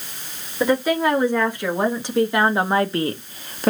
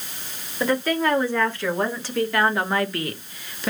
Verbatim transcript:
But the thing I was after wasn't to be found on my beat,